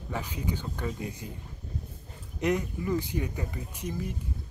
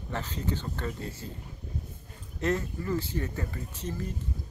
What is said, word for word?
la fille que son cœur désire. Et lui aussi, il était un peu timide.